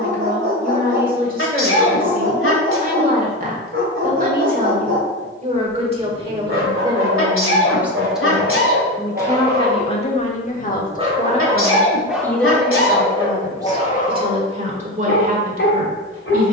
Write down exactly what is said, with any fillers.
Girl, you are not easily discouraged, I see. I'm glad of that. But let me tell you, you are a good deal paler and thinner than Missy Carslake told me, and we cannot have you undermining your health to thwart a promise either for yourself or others, to tell the Count of what had happened to her, even